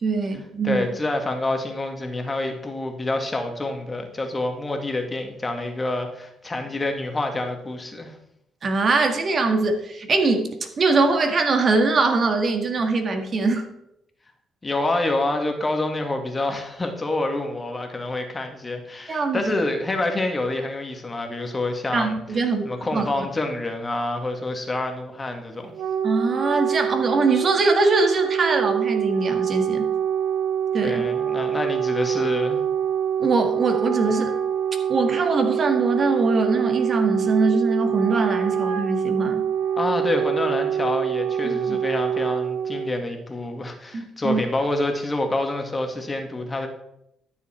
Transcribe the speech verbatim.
对，对，《挚爱梵高：星空之谜》，还有一部比较小众的叫做《末地》的电影，讲了一个残疾的女画家的故事。啊，这个样子。哎，你你有时候会不会看那种很老很老的电影，就那种黑白片？有啊有啊，就高中那会儿比较走火入魔吧，可能会看一些。这样但子是黑白片有的也很有意思嘛，比如说啊，像我觉得很什么《控方证人》啊，或者说《十二怒汉》这种。啊，这样哦哦，你说这个，它确实是太老太经典了，谢谢。对，对，那那你指的是？我我我指的是我看过的不算多，但是我有那种印象很深的，就是那个《魂断蓝桥》，我特别喜欢。啊，对，《魂断蓝桥》也确实是非常非常经典的一部作品，包括说，其实我高中的时候是先读他的